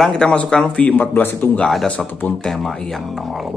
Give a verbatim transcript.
Sekarang kita masukkan V empat belas itu nggak ada satupun tema yang nongol.